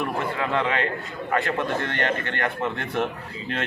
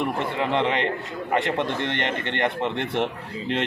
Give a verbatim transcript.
उपस्थित राहणार आहे. अशा पद्धतीने या ठिकाणी या स्पर्धेचं नियोजन